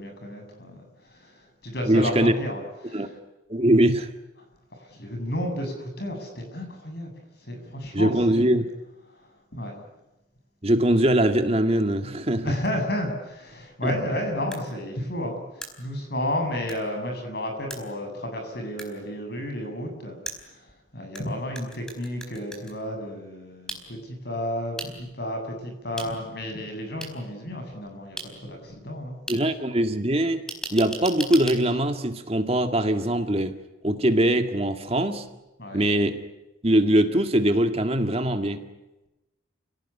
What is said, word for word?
bien connaître. euh, Tu dois Oui, je savoir connais. conduire. Euh, Oui, oui, Oh, le nombre de scooters, c'était incroyable. C'est je franchement, c'est conduis, ouais. je conduis à la vietnamienne. Ouais, ouais, non, c'est il faut, hein. Doucement, mais euh, moi je me rappelle pour euh, traverser les, les rues, les routes, euh, il y a vraiment une technique, euh, tu vois, de petit pas, petit pas, petit pas. Mais les, les gens ils conduisent bien finalement, il n'y a pas trop d'accidents, hein. Les gens ils conduisent bien. Il n'y a pas beaucoup de règlements si tu compares, par exemple, au Québec ou en France, Ouais. mais le, le tout se déroule quand même vraiment bien.